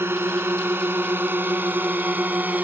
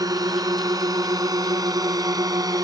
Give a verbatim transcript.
(no speech)